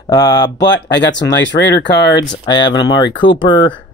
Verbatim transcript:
Uh, but I got some nice Raider cards. I have an Amari Cooper.